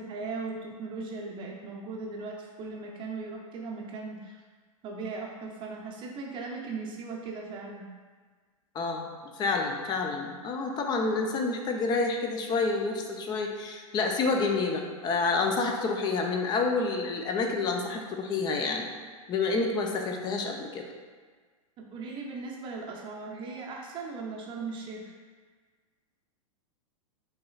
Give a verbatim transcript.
الحياة والتكنولوجيا اللي بقت موجودة دلوقتي في كل مكان، ويروح كده مكان طبيعي أكتر، فأنا حسيت من كلامِك إن سيوة كده فعلًا. آه، فعلًا، فعلًا. آه طبعًا الإنسان محتاج يريّح كده شوية ويفصل شوية. لأ سيوة جميلة، آآ أنصحِك تروحيها، من أول الأماكن اللي أنصحِك تروحيها يعني، بما إنِّك ما سافرتيهاش قبل كده. طب قولي لي بالنسبة للأسعار، هي أحسن والّا شرم الشيخ؟